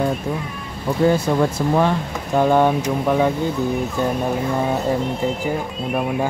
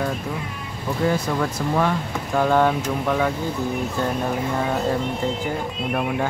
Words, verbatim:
Tuh. Oke sobat semua, salam jumpa lagi di channelnya M T C. Mudah-mudahan